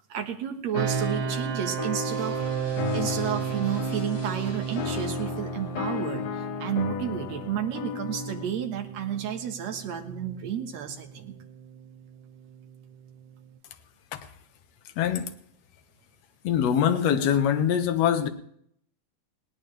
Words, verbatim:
Attitude towards the week changes. Instead of instead of you know feeling tired or anxious, we feel empowered and motivated. Monday becomes the day that energizes us rather than drains us, I think. And in Roman culture, Mondays was